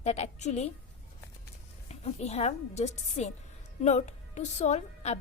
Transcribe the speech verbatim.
that actually we have just seen. Note: to solve